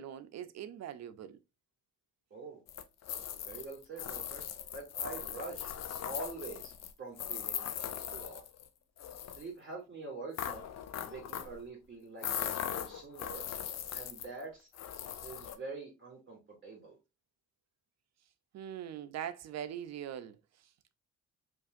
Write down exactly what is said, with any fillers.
alone is invaluable. Oh, very well said, Doctor. But I rush always from feeling flawed. Sleep helps me avoid them. Waking early feel like I sooner, and that is very uncomfortable. Hmm, that's very real.